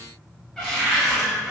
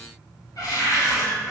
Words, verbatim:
(no speech)